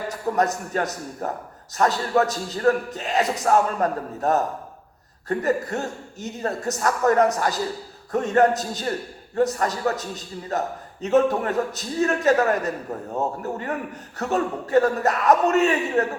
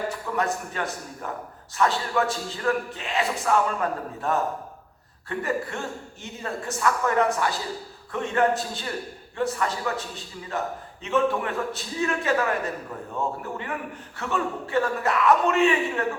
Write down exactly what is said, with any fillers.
자꾸 말씀드리지 않습니까? 사실과 진실은 계속 싸움을 만듭니다. 근데 그 일이란, 그 사건이란 사실, 그 일이란 진실, 이건 사실과 진실입니다. 이걸 통해서 진리를 깨달아야 되는 거예요. 근데 우리는 그걸 못 깨닫는 게 아무리 얘기를 해도